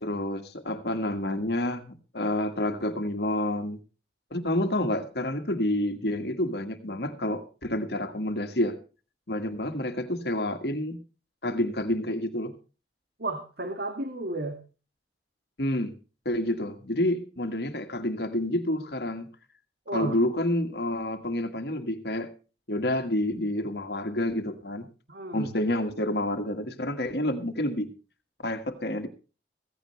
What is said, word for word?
terus apa namanya, eee, Telaga Pengimon. Terus kamu tahu nggak, sekarang itu di Dieng itu banyak banget kalau kita bicara akomodasi ya, banyak banget mereka itu sewain kabin-kabin kayak gitu loh. Wah, fan kabin lu ya? Hmm, kayak gitu. Jadi modelnya kayak kabin-kabin gitu sekarang. Kalau Oh, dulu kan eh, penginapannya lebih kayak ya udah di di rumah warga gitu kan. hmm. Homestay-nya homestay rumah warga. Tapi sekarang kayaknya leb- mungkin lebih private kayaknya.